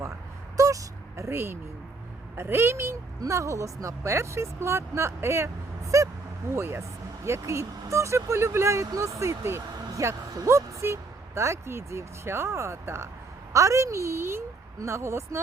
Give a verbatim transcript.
Тож, ремінь. Ремінь, наголос на перший склад на «е», це пояс, який дуже полюбляють носити як хлопці, так і дівчата. А ремінь, наголос на